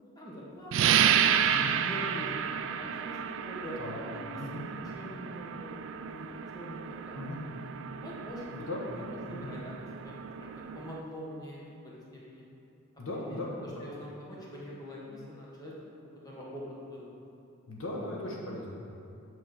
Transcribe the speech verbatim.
Это помогло мне в какой-то степени определить, Да-да, то, что я узнал того, чего не было описано, человеку, у которого опыт был. Да-да, это очень полезно.